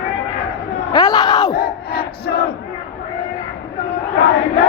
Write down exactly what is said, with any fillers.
লাগাও।